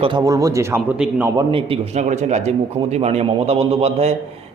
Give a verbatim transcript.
কথা বলবো যে সাম্প্রতিক নবান্নে একটি ঘোষণা করেছেন রাজ্যের মুখ্যমন্ত্রী মাননীয় মমতা বন্দ্যোপাধ্যায়